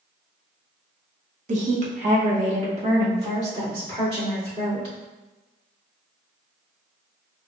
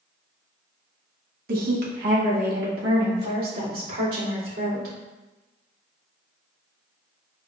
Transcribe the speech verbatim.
The heat aggravated a burning thirst that was parching her throat.